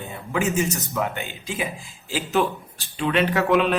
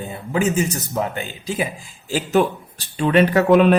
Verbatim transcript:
बड़ी दिलचस्प बात है ये, ठीक है। एक तो स्टूडेंट का कॉलम